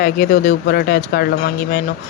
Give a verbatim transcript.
ਲੈ ਕੇ ਤੇ ਉਹਦੇ ਉੱਪਰ ਅਟੈਚ ਕਰ ਲਵਾਂਗੀ ਮੈਂ ਇਹਨੂੰ।